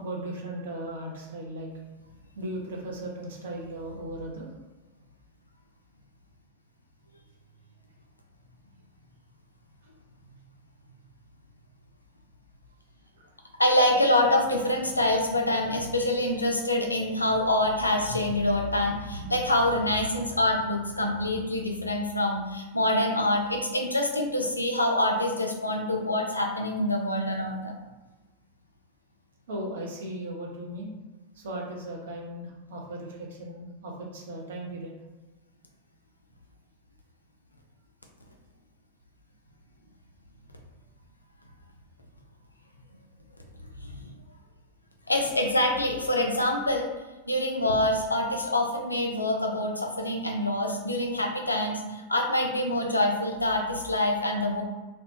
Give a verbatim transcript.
about different uh, art style? Like, do you prefer certain style uh, over other? I like a lot of different styles, but I'm especially interested in how art has changed over time. Like how Renaissance art looks completely different from modern art. It's interesting to see how artists respond to what's happening in the world around them. Oh, I see what you mean. So, art is a kind of a reflection of its uh, time period. Yes, exactly. For example, during wars, artists often made work about suffering and loss. During happy times, art might be more joyful, the artist's life and the